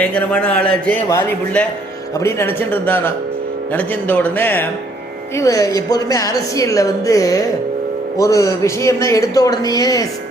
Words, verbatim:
பயங்கரமான ஆளாச்சே வாலி பிள்ளை அப்படின்னு நினச்சிட்டு இருந்தானா. நினச்சிருந்த உடனே இவ எப்போதுமே அரசியலில் வந்து ஒரு விஷயம்னா எடுத்த உடனேயே